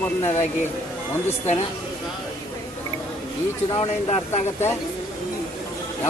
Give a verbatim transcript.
ಮೊದಲನೇದಾಗಿ ವಂದಿಸ್ತೇನೆ. ಈ ಚುನಾವಣೆಯಿಂದ ಅರ್ಥ ಆಗುತ್ತೆ